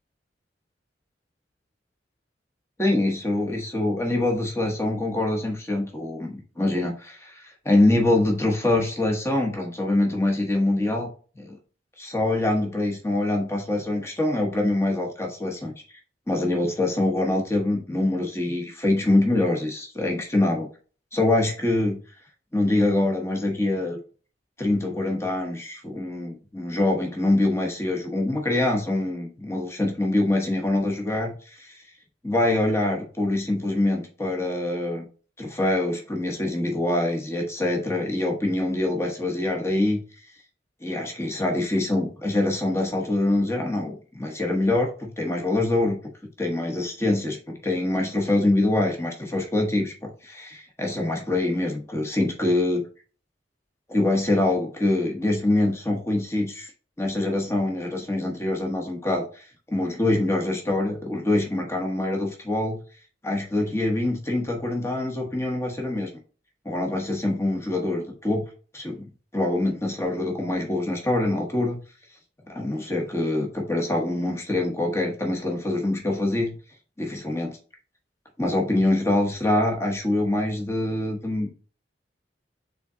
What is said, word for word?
Sim, isso, isso a nível de seleção concordo a cem por cento. O- Imagina, em nível de troféus de seleção, pronto, obviamente o Messi tem o Mundial, eh, só olhando para isso, não olhando para a seleção em questão, é o prémio mais alto que há de seleções. Mas a nível de seleção, o Ronaldo teve números e feitos muito melhores, isso é inquestionável. Só acho que, não digo agora, mas daqui a trinta ou quarenta anos, um, um jovem que não viu o Messi a jogar, uma criança, um, um adolescente que não viu o Messi nem Ronaldo a jogar, vai olhar pura e simplesmente para troféus, premiações individuais e etcétera. E a opinião dele vai se basear daí. E acho que será difícil a geração dessa altura não dizer: ah, não, o Messi era melhor porque tem mais bolas de ouro, porque tem mais assistências, porque tem mais troféus individuais, mais troféus coletivos. Pá. É só mais por aí mesmo, que eu sinto que, que vai ser algo que neste momento são reconhecidos nesta geração e nas gerações anteriores a nós um bocado como os dois melhores da história, os dois que marcaram uma era do futebol. Acho que daqui a vinte, trinta, quarenta anos a opinião não vai ser a mesma. O Ronaldo vai ser sempre um jogador de topo, possi- provavelmente não será o jogador com mais gols na história, na altura, a não ser que, que apareça algum monstrengo qualquer que também se lembre de fazer os números que ele fazia, dificilmente. Mas a opinião geral será, acho eu, mais de, de